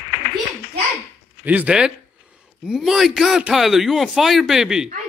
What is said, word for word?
He's dead. He's dead? My God, Tyler, you on fire, baby. I